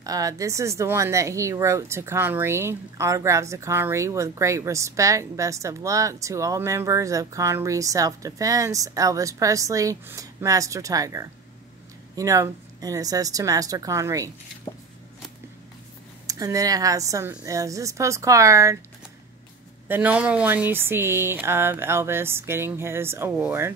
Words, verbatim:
Uh, this is the one that he wrote to Conry. Autographs to Conry. With great respect, best of luck to all members of Conry Self-Defense, Elvis Presley, Master Tiger. You know, and it says to Master Conry. And then it has some, there's this postcard, the normal one you see of Elvis getting his award.